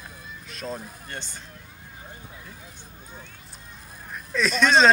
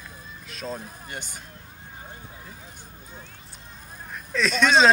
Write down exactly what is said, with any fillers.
Sean. Yes.